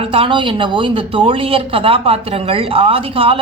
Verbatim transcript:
தானோ என்னவோ இந்த தோழியர் கதாபாத்திரங்கள் ஆதிகால